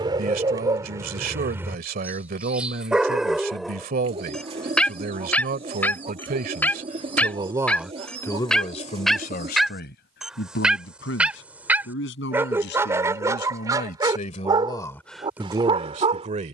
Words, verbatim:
The astrologers assured thy sire that all manner troubles should befall thee, for there is naught for it but patience, till Allah deliver us from this our strait. Replied the prince, there is no majesty and there is no might save in Allah, the glorious, the great.